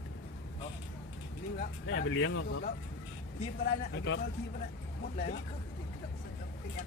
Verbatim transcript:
นิ่งแล้วได้ไปเลี้ยงก็ครับคีบก็ได้นะคีบก็ได้หมดแล้ว